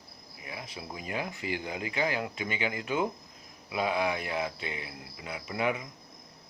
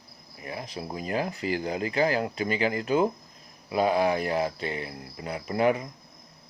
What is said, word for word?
Ya, sungguhnya fi dzalika yang demikian itu la ayatin, benar-benar